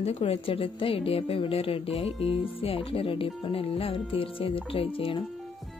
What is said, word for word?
ഇത് കുഴച്ചെടുത്ത ഇടിയപ്പം ഇവിടെ റെഡിയായി. ഈസി ആയിട്ടുള്ള റെഡിയപ്പാണ്. എല്ലാവരും തീർച്ചയായും ഇത് ട്രൈ ചെയ്യണം.